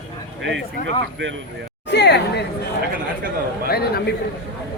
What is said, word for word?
Single ಸಿಗದೆ ಇಲ್ವಲ್ಲ.